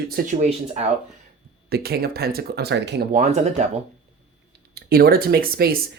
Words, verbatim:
situations out. The King of Pentacles, I'm sorry, the King of Wands on the Devil. In order to make space